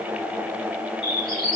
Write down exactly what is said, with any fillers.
(no speech)